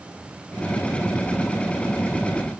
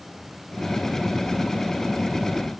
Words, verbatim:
(no speech)